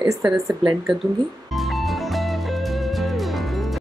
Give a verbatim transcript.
इस तरह से ब्लेंड कर दूंगी।